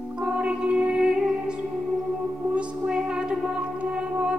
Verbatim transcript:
Cor Jesu, usque ad mater